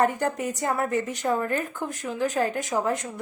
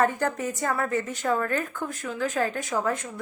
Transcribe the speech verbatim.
শাড়িটা পেয়েছে আমার বেবি শাওয়ারের। খুব সুন্দর শাড়িটা, সবাই সুন্দর